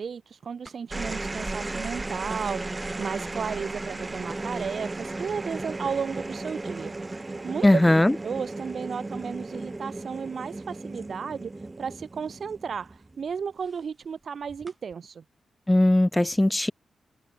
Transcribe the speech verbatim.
feitos quando sentimos cansaço mental, mais clareza para retomar tarefas e leveza ao longo do seu dia. Muitas Aham. pessoas também notam menos irritação e mais facilidade para se concentrar, mesmo quando o ritmo está mais intenso. Hum, faz sentido.